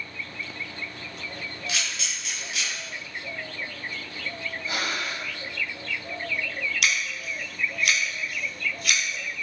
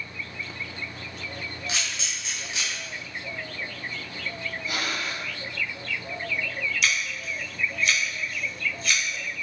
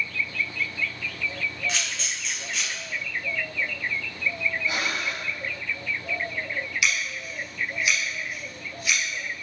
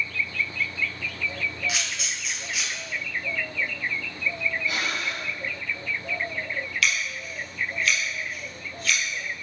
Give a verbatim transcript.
(no speech)